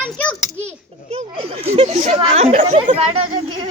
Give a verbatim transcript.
क्यों की क्यों